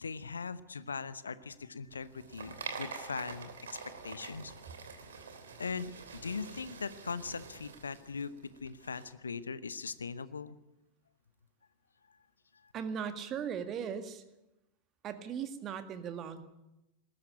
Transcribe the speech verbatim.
They have to balance artistic integrity with fan expectations. And do you think that constant feedback loop between fans and creator is sustainable? I'm not sure it is, at least not in the long